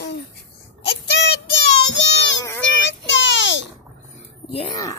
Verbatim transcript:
It's Thursday! Yay! It's Thursday! Yeah.